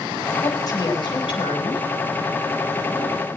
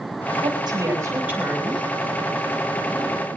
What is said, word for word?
Habt ihr Tom-Tom?